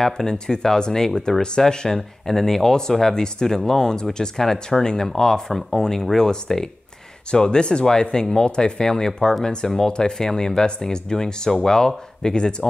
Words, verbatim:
happened in two thousand eight with the recession, and then they also have these student loans, which is kind of turning them off from owning real estate. So this is why I think multifamily apartments and multifamily investing is doing so well, because it's